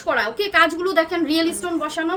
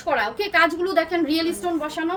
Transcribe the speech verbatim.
করা। ওকে, কাজগুলো দেখেন রিয়েল স্টোন বসানো,